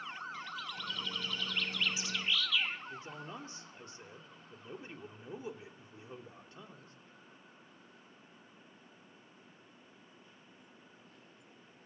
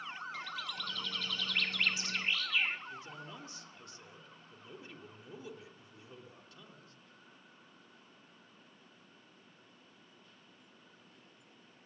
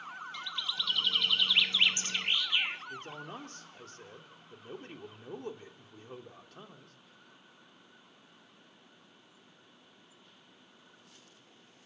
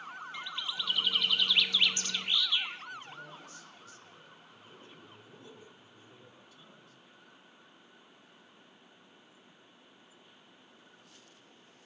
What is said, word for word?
It's on us, I said, but nobody will know of it if we hold our tongues.